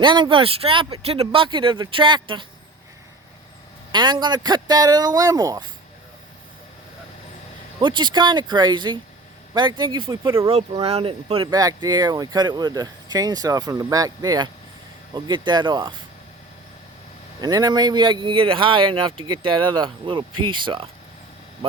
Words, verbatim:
Then I'm going to strap it to the bucket of the tractor, and I'm going to cut that other limb off. Which is kind of crazy, but I think if we put a rope around it and put it back there, and we cut it with a chainsaw from the back there, we'll get that off. And then maybe I can get it high enough to get that other little piece off.